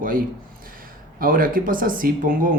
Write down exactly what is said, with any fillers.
ahí. Ahora, ¿qué pasa si pongo